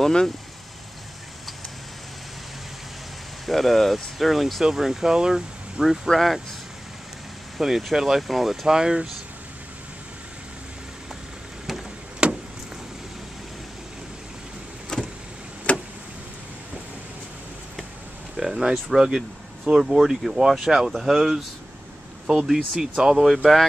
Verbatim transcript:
Element. Got a sterling silver in color, roof racks, plenty of tread life on all the tires. Got a nice rugged floorboard you can wash out with a hose. Fold these seats all the way back.